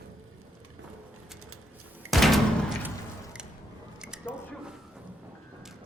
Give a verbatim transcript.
Don't shoot.